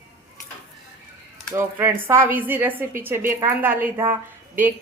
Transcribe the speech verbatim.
તો ફ્રેન્ડ સાવ easy recipe છે. બે કાંદા લીધા, બે